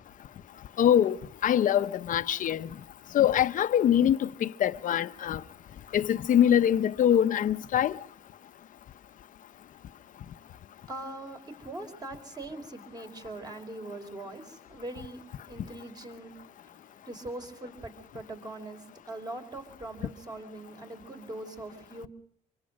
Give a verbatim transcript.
Oh, I love The Martian. So I have been meaning to pick that one up. Is it similar in the tone and style? Uh, it was that same signature Andy Weir's voice, very intelligent, resourceful but protagonist, a lot of problem solving, and a good dose of humor.